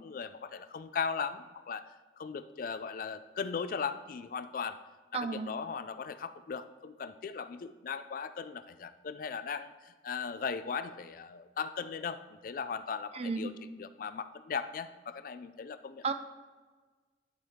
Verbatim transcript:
người mà có thể là không cao lắm, hoặc là không được, ờ, gọi là, cân đối cho lắm thì hoàn toàn là Ờ. cái việc đó hoàn toàn có thể khắc phục được, không cần thiết là ví dụ đang quá cân là phải giảm cân, hay là đang, à, gầy quá thì phải, ờ, tăng cân lên đâu. Mình thấy là hoàn toàn là có thể điều Ừm. chỉnh được mà mặc vẫn đẹp nhá, và cái này mình thấy là công nhận. Ơ.